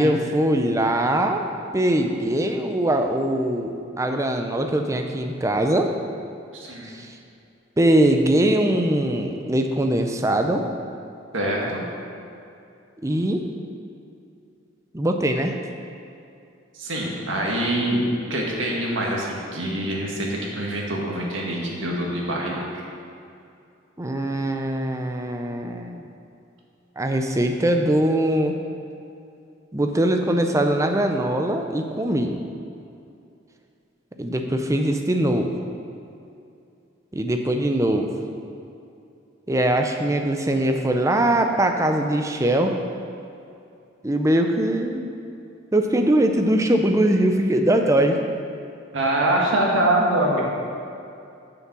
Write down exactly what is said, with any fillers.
Eu fui lá, peguei o, o, a granola que eu tenho aqui em casa, peguei um leite condensado, certo, e botei, né? Sim, aí o que é que tem de mais assim? Que receita que tu inventou que eu não entendi que deu dor de barriga? Hum, a receita do... Botei o leite condensado na granola e comi. E depois fiz isso de novo. E depois de novo. E aí eu acho que minha glicemia foi lá pra casa de Shell. E meio que eu fiquei doente do estômagozinho, fiquei da tarde. Ah, tá bom.